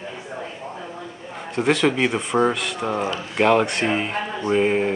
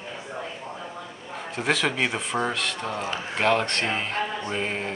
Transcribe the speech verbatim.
So this would be the first uh, Galaxy with